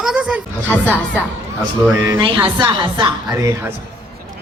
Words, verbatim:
हसा हसा हसलोय नाही हसा हसा अरे हस